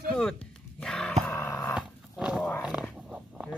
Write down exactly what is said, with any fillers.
Good. Ja. Oh, ja.